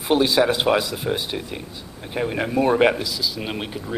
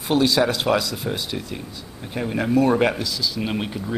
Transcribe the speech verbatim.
fully satisfies the first two things. Okay, we know more about this system than we could really